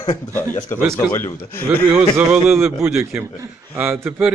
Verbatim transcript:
Да, я сказав, ви завалю. Ви б його завалили будь-яким. А тепер